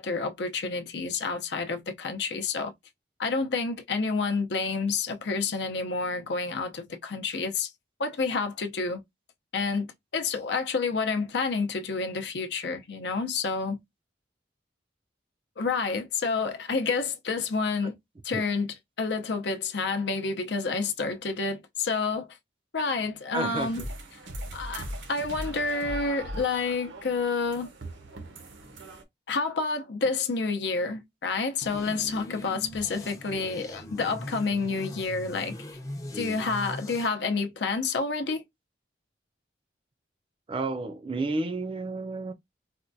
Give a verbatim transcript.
better opportunities outside of the country. So I don't think anyone blames a person anymore going out of the country. It's what we have to do. And it's actually what I'm planning to do in the future, you know? So, right. So I guess this one turned a little bit sad, maybe because I started it. So, right. Um, I I wonder, like, uh, how about this new year, right? So let's talk about specifically the upcoming new year. Like, do you have do you have any plans already? Oh, me?